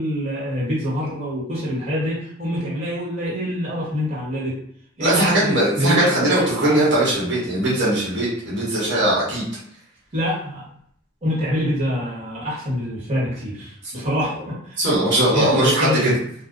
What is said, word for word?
بيتزا بره وكشري من الحاجات دي، امي تعملها يقول لي ايه القرف اللي انت عاملاه ده؟ لا، في حاجات ما في حاجات خلينا متفقين ان هي ما بتتعملش في البيت، يعني البيتزا مش في البيت، البيتزا شائع اكيد. لا، امي بتعمل لي بيتزا احسن من الفرن كتير بصراحه. بسم الله ما شاء الله، ما بشوف حد كده.